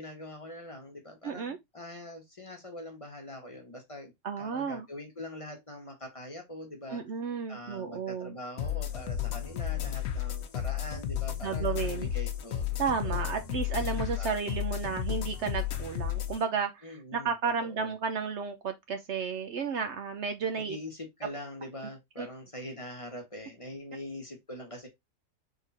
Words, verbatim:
Ginagawa ko na lang 'di ba parang, Mm. ah, sinasawalang-bahala ko 'yun basta ga Ah. gagawin ko lang lahat ng makakaya ko 'di ba, Mm, ah, oo. magtatrabaho ako para sa kanila lahat ng paraan 'di ba para Gagawin. maibigay ko. Tama, So, at least alam mo 'di sa ba? sarili mo na hindi ka nagkulang. Kumbaga Mm, nakakaramdam totoo. ka ng lungkot kasi 'yun nga, ah, medyo naiisip Nag-iisip ka ka lang 'di ba, parang sa hinaharap, eh, nai naiisip ko lang kasi